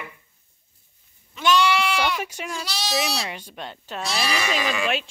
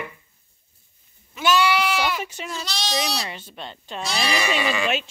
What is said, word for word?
Suffolks are not screamers, but uh, anything with white